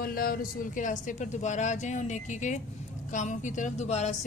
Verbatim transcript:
अल्लाह और रसूल के रास्ते पर दोबारा आ जाएं और नेकी के कामों की तरफ दोबारा से